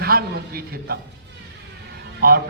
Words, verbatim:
प्रधानमंत्री थे तब, और